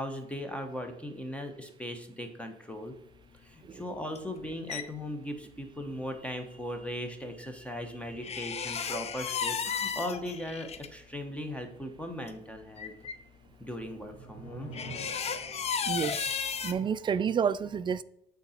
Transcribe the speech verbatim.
because they are working in a space they control. So also being at home gives people more time for rest, exercise, meditation, proper sleep. All these are extremely helpful for mental health during work from home. Yes, many studies also suggest